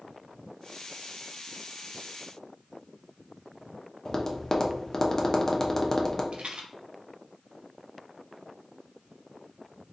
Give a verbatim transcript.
(no speech)